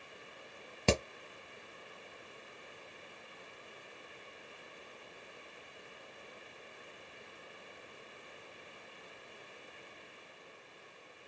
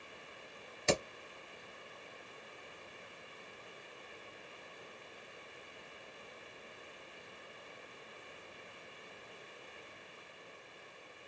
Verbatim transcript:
(no speech)